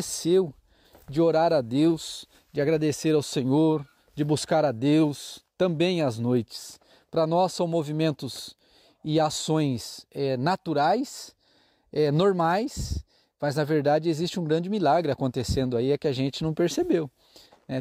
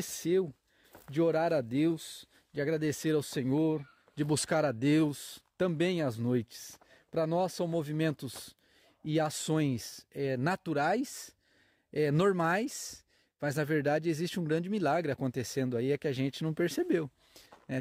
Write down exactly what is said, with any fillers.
Seu de orar a Deus, de agradecer ao Senhor, de buscar a Deus também às noites. Para nós são movimentos e ações é, naturais, é, normais, mas na verdade existe um grande milagre acontecendo aí, é que a gente não percebeu.